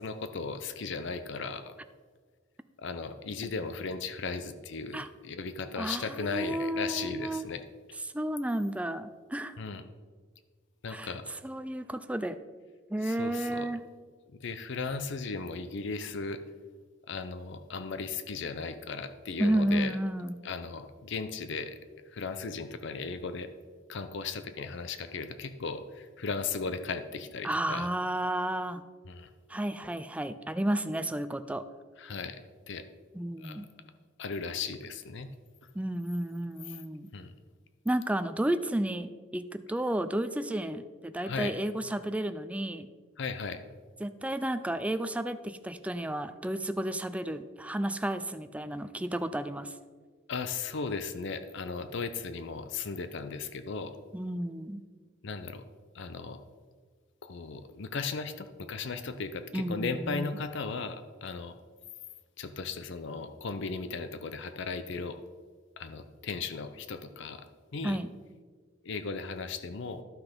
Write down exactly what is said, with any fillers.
のことを好きじゃないからあの意地でもフレンチフライズっていう呼び方はしたくないらしいですね。そうなんだ。うん。なんかそういうことで。へー。そうそう。でフランス人もイギリスあのあんまり好きじゃないからっていうので、うんうんうん、あの現地でフランス人とかに英語で観光した時に話しかけると結構フランス語で帰ってきたりとか。ああ、うん、はいはいはいありますねそういうこと。はいで、うん、あ, あるらしいですね。うんうんうんうん。うん、なんかあのドイツに行くとドイツ人で大体英語喋れるのに、はい、はいはい絶対なんか英語喋ってきた人にはドイツ語で喋る話し返すみたいなの聞いたことあります。あ、そうですね。あのドイツにも住んでたんですけど、うん、なんだろうあのこう昔の人昔の人っていうか結構年配の方は、うん、あのちょっとしたそのコンビニみたいなところで働いてるあの店主の人とかに英語で話しても、